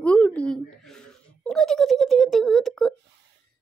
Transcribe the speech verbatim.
Goody. Goody, goody, goody, goody, goody, goody.